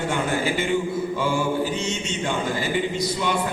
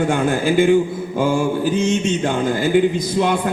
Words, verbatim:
ാണ് എൻ്റെ ഒരു രീതി, ഇതാണ് എൻ്റെ ഒരു വിശ്വാസം.